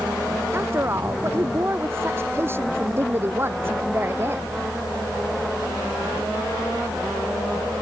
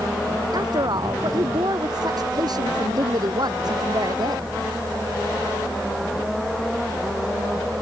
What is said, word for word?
After all, what you bore with such patience and dignity once, you can bear again.